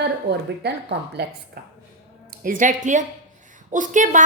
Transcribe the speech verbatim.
Orbital complex का। Is that clear? उसके बाद